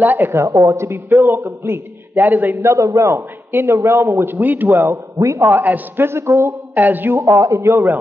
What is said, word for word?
or to be filled or complete. That is another realm. In the realm in which we dwell, we are as physical as you are in your realm.